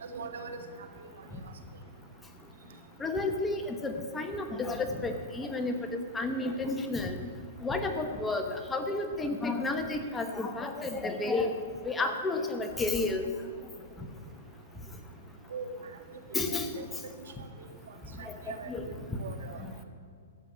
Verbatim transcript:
Because whatever is happening on your screen. Precisely, it's a sign of disrespect, even if it is unintentional. What about work? How do you think technology has impacted the way we approach our careers?